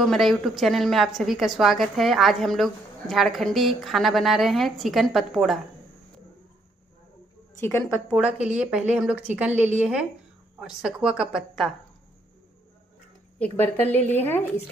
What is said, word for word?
तो मेरा YouTube channel में आप सभी का स्वागत है। आज हम लोग झारखंडी खाना बना रहे हैं, चिकन पतपोड़ा। चिकन पतपोड़ा के लिए पहले हम लोग चिकन ले लिए हैं और सखुआ का पत्ता। एक बर्तन ले लिए हैं, इस